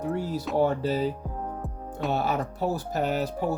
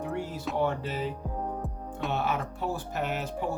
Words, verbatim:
threes all day uh, out of post pass, post